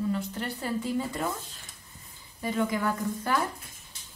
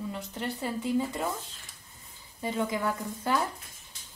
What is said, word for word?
unos tres centímetros es lo que va a cruzar